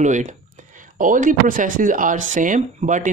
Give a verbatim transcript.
fluid. All the processes are same, but in